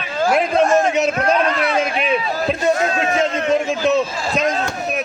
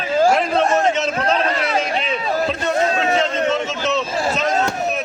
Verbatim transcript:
నరేంద్ర మోడీ గారు ప్రధానమంత్రి గారికి ప్రతి ఒక్కరు కృషి చేయాలని కోరుకుంటూ